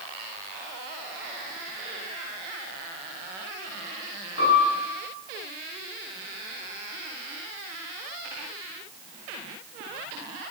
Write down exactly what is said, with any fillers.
(no speech)